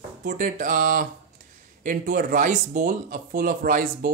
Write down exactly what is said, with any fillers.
put it uh, into a rice bowl, a full of rice bowl.